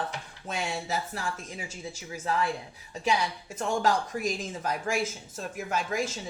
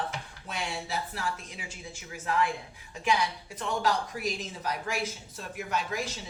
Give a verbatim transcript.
when that's not the energy that you reside in. Again, it's all about creating the vibration. So if your vibration